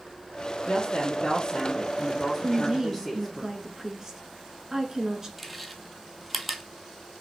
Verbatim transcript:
Bell sounded, bell sounded, and the bells returned to their seats. Replied the priest. I cannot...